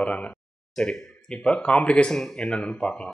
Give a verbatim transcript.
வராங்க. சரி, இப்போ காம்ப்ளிகேஷன் என்னென்னு பார்க்கலாம்.